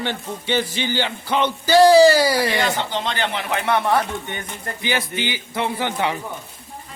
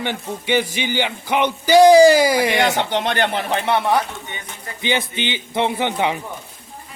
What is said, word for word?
Men Brazilian County. Kaya sa koma dia mon hoi mama. D S T 通顺堂。